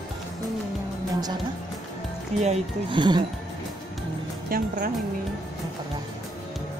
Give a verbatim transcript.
Hmm. Yang sana? Iya itu juga. hmm. Yang perah ini. Yang perah.